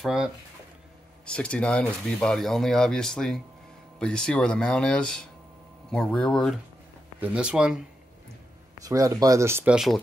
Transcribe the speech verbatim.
Front sixty-nine was B-body only, obviously, but you see where the mount is more rearward than this one, so we had to buy this special